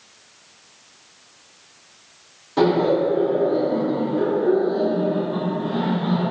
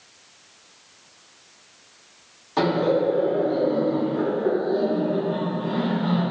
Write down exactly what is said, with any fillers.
(no speech)